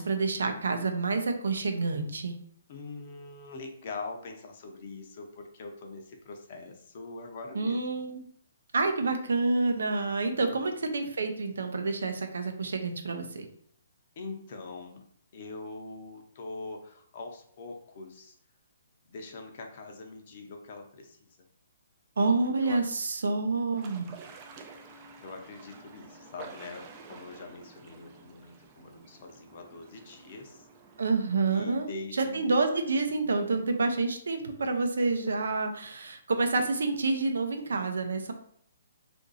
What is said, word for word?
para deixar a casa mais aconchegante? Hum, legal pensar sobre isso, porque eu tô nesse processo agora mesmo. Hum. Ai, que bacana! Então, como é que você tem feito, então, para deixar essa casa aconchegante para você? Então, eu tô aos poucos deixando que a casa me diga o que ela precisa. Eu Olha ac só! eu acredito nisso, sabe, né, como eu já mencionei em outro momento, eu tô morando sozinho há doze dias, e Aham. Já tem desde doze dias então, então tem bastante tempo para você já começar a se sentir de novo em casa, né, só